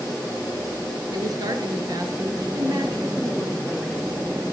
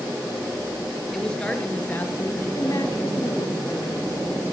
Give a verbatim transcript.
It was dark in this bathroom.